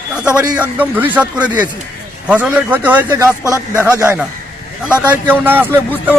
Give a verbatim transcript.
কাঁচাবাড়ি একদম ধূলিসাৎ করে দিয়েছে, ফসলের ক্ষতি হয়েছে, গাছপালা দেখা যায় না, এলাকায় কেউ না আসলে বুঝতে